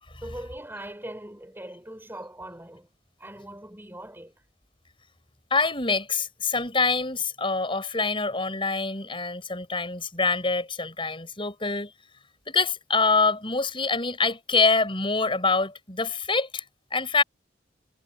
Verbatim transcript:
So for me, I tend tend to shop online. And what would be your take? I mix sometimes uh, offline or online, and sometimes branded, sometimes local. Because uh, mostly, I mean, I care more about the fit and